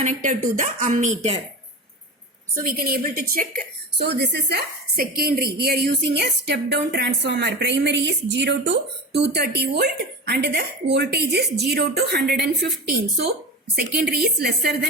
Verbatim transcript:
connected to the ammeter. So we can able to check. So this is a secondary. We are using a step down transformer. Primary is zero to two hundred thirty volt and the voltage is zero to one hundred fifteen. So secondary is lesser than